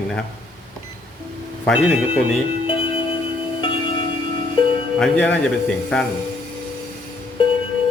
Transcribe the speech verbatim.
นะครับไฟล์ที่หนึ่งคือตัวนี้อันนี้น่าจะเป็นเสียงสั้น